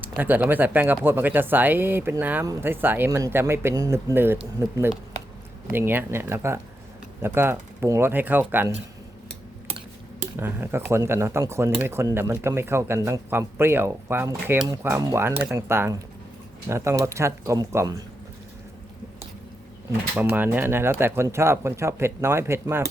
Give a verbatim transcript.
ถ้าเกิดเราไม่ใส่แป้งข้าวโพดมันก็จะใสเป็นน้ำใสๆมันจะไม่เป็นหนึบหนืดหนึบหนึบอย่างเงี้ยเนี่ยแล้วก็แล้วก็ปรุงรสให้เข้ากันนะก็คนกันเนาะต้องคนไม่คนแต่มันก็ไม่เข้ากันทั้งความเปรี้ยวความเค็มความหวานอะไรต่างๆนะต้องรสชาติกลมกล่อมประมาณนี้นะแล้วแต่คนชอบคนชอบเผ็ดน้อยเผ็ดมาก